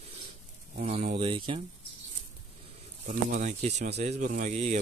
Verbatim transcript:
Onani o'g'day ekan. Bir nimadan kechmasangiz bir nimaga ega